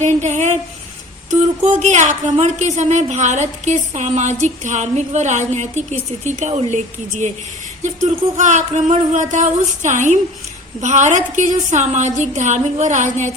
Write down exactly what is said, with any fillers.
है तुर्कों के आक्रमण के समय भारत के सामाजिक, धार्मिक व राजनीतिक स्थिति का उल्लेख कीजिए। जब तुर्कों का आक्रमण हुआ था उस टाइम भारत के जो सामाजिक, धार्मिक व राजनीतिक